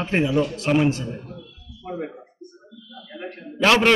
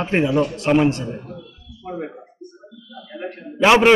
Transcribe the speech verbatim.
ಆಗ್ತಿದೆ. ಅದು ಸಾಮಾನ್ಯ ಸಭೆ ಯಾವ